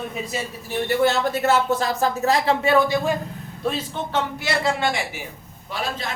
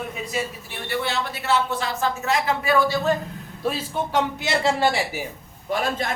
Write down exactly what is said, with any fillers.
फिर से एलपीजी नहीं हुई। देखो यहाँ पर दिख रहा है आपको, साफ साफ दिख रहा है कंपेयर होते हुए, तो इसको कंपेयर करना कहते हैं। Column chart